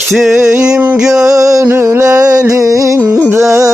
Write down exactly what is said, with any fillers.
Çiğim gönül elinde